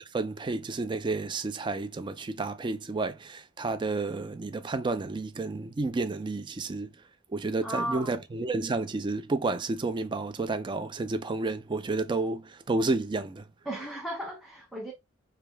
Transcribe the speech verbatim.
分配，就是那些食材怎么去搭配之外，它的你的判断能力跟应变能力，其实我觉得在用在烹饪上，其实不管是做面包、做蛋糕，甚至烹饪，我觉得都都是一样的。我觉得